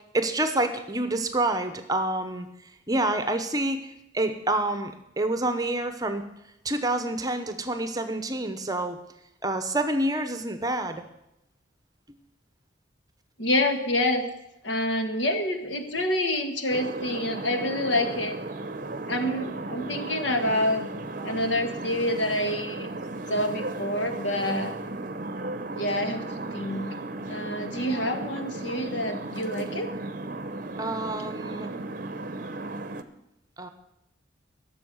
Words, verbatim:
It's just like you described. Um, yeah, I, I see it. Um, it was on the air from two thousand ten to twenty seventeen, so uh, seven years isn't bad. Yes, yes. And yeah, it, it's really interesting and I really like it. I'm I'm thinking about another series that I saw before, but yeah, I have to think. Uh, do you have one series that you like it? Um, uh,